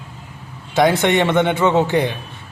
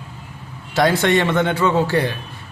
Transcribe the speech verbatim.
Time सही है, मतलब नेटवर्क ओके है।